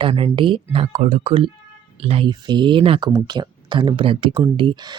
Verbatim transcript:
అంటానండి, నా కొడుకు లైఫే నాకు ముఖ్యం. తను బ్రతికుండి